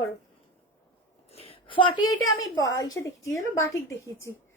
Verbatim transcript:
forty এইটে আমি ইসে দেখিয়েছি, যেন বাটিক দেখিয়েছি,